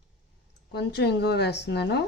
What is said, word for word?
కొంచెం ఇంగువ వేస్తున్నాను.